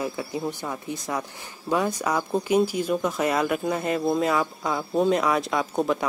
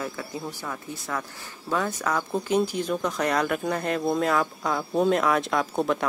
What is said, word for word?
करती हूँ। साथ ही साथ बस आपको किन चीज़ों का ख्याल रखना है वो मैं आप, आप वो मैं आज आपको बताऊँ।